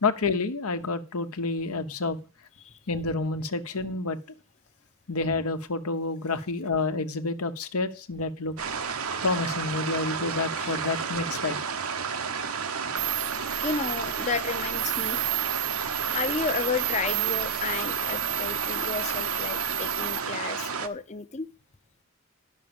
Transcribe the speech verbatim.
Not really. I got totally absorbed in the Roman section, but they had a photography uh, exhibit upstairs that looked promising. Maybe I'll go back for that next time. You know, that reminds me. Have you ever tried your hand at painting yourself, like taking class or anything?